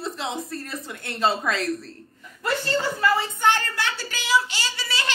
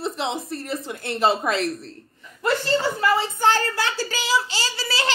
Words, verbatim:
was gonna see this one and go crazy. But she was more excited about the damn Anthony